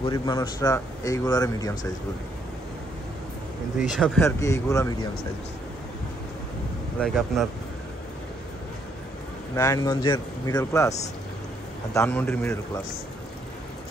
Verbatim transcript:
গরিব মানুষরা এইগুলারে medium size বলি, কিন্তু হিসাবে আর কি এইগুলা মিডিয়াম সাইজ। লাইক আপনার নারায়ণগঞ্জের মিডল ক্লাস আর ধানমন্ডির মিডল ক্লাস